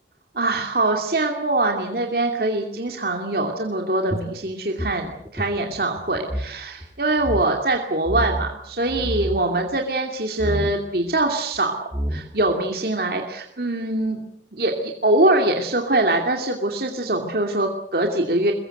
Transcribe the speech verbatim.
啊，好羡慕啊！你那边可以经常有这么多的明星去看开演唱会。因为我在国外嘛，所以我们这边其实比较少有明星来，嗯，也偶尔也是会来，但是不是这种，譬如说隔几个月